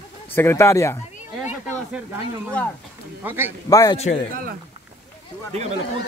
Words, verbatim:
Secretaria. Eso te va a hacer daño, man. Okay. Vaya, chévere. Dígame los puntos.